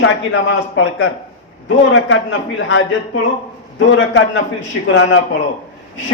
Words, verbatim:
की नमाज पढ़कर दो रकात नफिल हाजत पढ़ो, दो रकात नफिल शुक्राना पढ़ो।